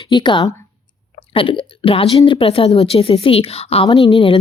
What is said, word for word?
ఇక రాజేంద్ర ప్రసాద్ వచ్చేసేసి అవనిని నిల